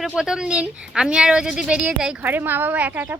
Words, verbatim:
প্রথম দিন আমি আর ও যদি বেরিয়ে যাই, ঘরে মা বাবা একা একা